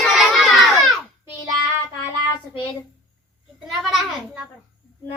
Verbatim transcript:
पीला, काला, सफेद। कितना बड़ा है? कितना बड़ा?